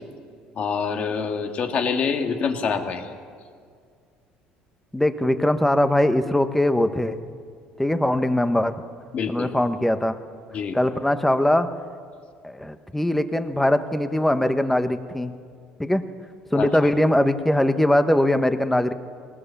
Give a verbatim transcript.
और चौथा ले ले विक्रम साराभाई। देख, विक्रम साराभाई इसरो के वो थे, ठीक है, फाउंडिंग मेंबर। उन्होंने बिल्कुल। फाउंड किया था। जी। कल्पना चावला अ, थी, लेकिन भारत की नहीं थी, वो अमेरिकन नागरिक थी। ठीक है। सुनीता अच्छा। विलियम अभी की हाल ही की बात है, वो भी अमेरिकन नागरिक